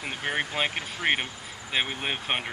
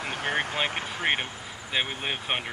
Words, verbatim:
in the very blanket of freedom that we live under.